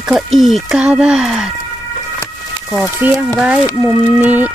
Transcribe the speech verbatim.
ก็อีกเก้าบาทขอเฟี้ยงไว้มุมนี้